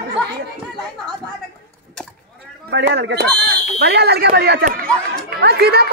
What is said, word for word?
बढ़िया लड़के चल, बढ़िया लड़के बढ़िया चल।